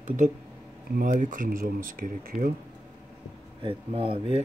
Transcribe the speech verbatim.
Bu da mavi kırmızı olması gerekiyor. Evet, mavi